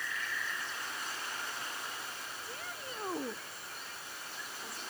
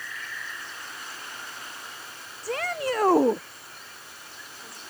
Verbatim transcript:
Damn you!